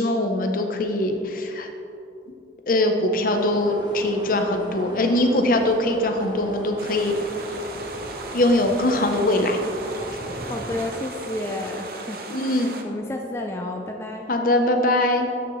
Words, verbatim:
希望我们都可以，呃，股票都可以赚很多，呃，你股票都可以赚很多，我们都可以拥有更好的未来。好的，谢谢。嗯，我们下次再聊，拜拜。好的，拜拜。